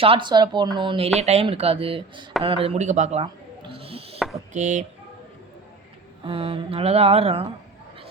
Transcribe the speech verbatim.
Shorts வேறு போடணும், நிறைய டைம் இருக்காது. அதை நம்ம முடிக்க பார்க்கலாம். ஓகே, நல்லா தான் ஆடுறான்.